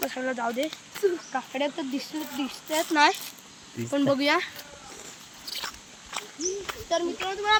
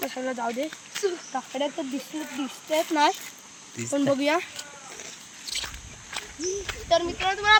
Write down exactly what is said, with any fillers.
ते सगळं जाऊ दे. काकड्या तर दिस दिसतात नाही पण बघूया. तर मित्रांनो तुम्हाला